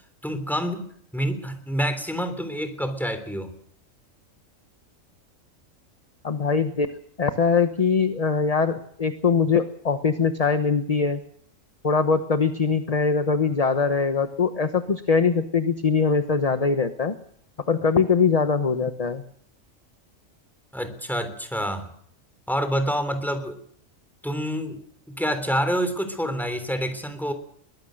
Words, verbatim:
तुम कम मैक्सिमम तुम एक कप चाय पियो। अब भाई देख, ऐसा है कि अ, यार, एक तो मुझे ऑफिस में चाय मिलती है, थोड़ा बहुत कभी चीनी रहेगा कभी ज्यादा रहेगा, तो ऐसा कुछ कह नहीं सकते कि चीनी हमेशा ज्यादा ही रहता है, पर कभी कभी ज्यादा हो जाता है। अच्छा अच्छा। और बताओ मतलब तुम क्या चाह रहे हो इसको छोड़ना, इस एडिक्शन को?